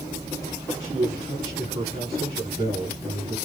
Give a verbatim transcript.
She was she professor of Bell.